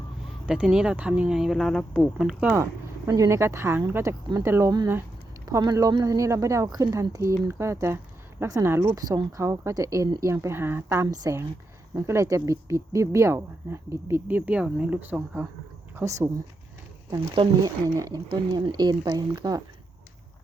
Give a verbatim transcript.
แต่ทีนี้เราทำยังไงเวลาเราปลูกมันก็มันอยู่ในกระถางมันก็จะมันจะล้มนะพอมันล้มแล้วทีนี้เราไม่ได้เอาขึ้นทันทีมันก็จะลักษณะรูปทรงเขาก็จะเอ็นเอียงไปหาตามแสงมันก็เลยจะบิดบิดเบี้ยวเบี้ยวนะบิดบิดเบี้ยวเบี้ยวในรูปทรงเขาเขาสูงอย่างต้นนี้เนี่ยอย่างต้นนี้มันเอ็นไปมันก็